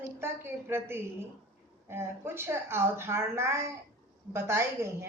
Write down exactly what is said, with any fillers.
एकता के प्रति कुछ अवधारणाएं बताई गई हैं